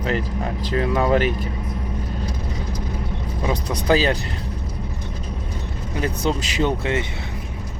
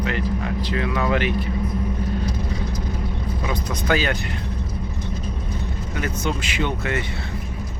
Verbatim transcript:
А чи він на аварійці? Просто стоять, лицом щелкають.